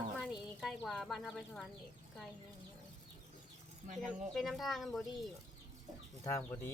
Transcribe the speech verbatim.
มานี่นี่ใกล้กว่าบ้านท่าไปสวรรค์นี่ใกล้นี่เป็นน้ำทางกันบอดี้ทางบอดี้